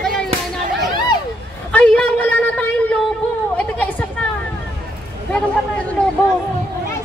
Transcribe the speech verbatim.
Ayan, wala na tayong lobo. Ito ka, isa pa. Meron pa tayong lobo.